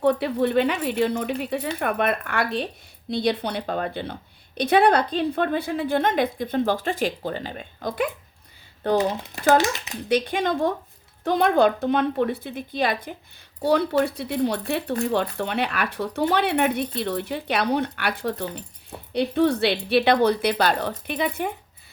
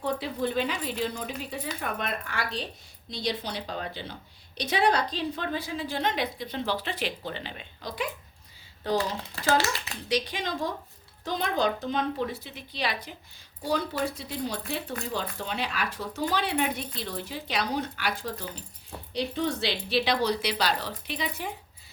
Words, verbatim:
করতে ভুলবে না ভিডিও নোটিফিকেশন সবার আগে নিজের ফোনে পাওয়ার জন্য। এছাড়া বাকি ইনফরমেশনের জন্য ডেসক্রিপশন বক্সটা চেক করে নেবে। ওকে, তো চলো দেখে নেবো তোমার বর্তমান পরিস্থিতি কি আছে, কোন পরিস্থিতির মধ্যে তুমি বর্তমানে আছো, তোমার এনার্জি কি রয়েছে, কেমন আছো তুমি, এ টু জেড যেটা বলতে পারো। ঠিক আছে,